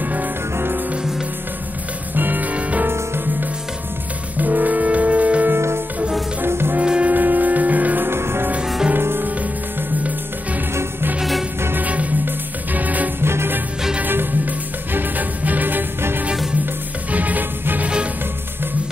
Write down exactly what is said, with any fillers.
(no speech)